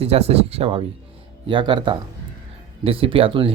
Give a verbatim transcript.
जास्त शिक्षा व्हावी याकरता डी सी पी अतुल